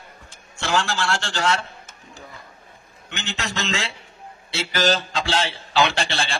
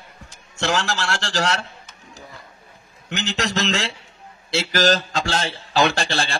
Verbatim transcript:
सर्वांना मानाचा जोहार. मी नितेश बुंदे, एक आपला आवडता कलाकार.